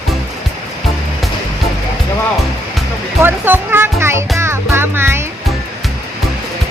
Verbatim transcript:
คนทรงทางไก่จ้าปลาไม้